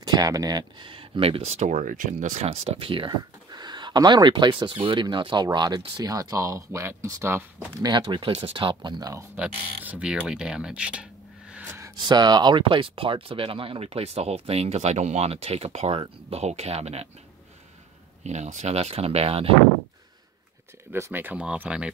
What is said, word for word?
the cabinet, and maybe the storage and this kind of stuff here. I'm not going to replace this wood, even though it's all rotted. See how it's all wet and stuff? May have to replace this top one, though. That's severely damaged. So I'll replace parts of it. I'm not going to replace the whole thing because I don't want to take apart the whole cabinet. You know, so that's kind of bad. This may come off and I may